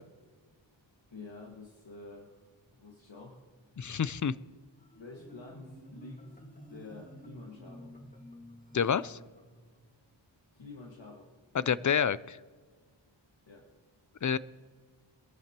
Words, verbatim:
Ja, das äh, wusste ich auch. In welchem Land liegt der Kilimanjaro? Der was? Kilimanjaro. Ah, der Berg. Ja. Äh,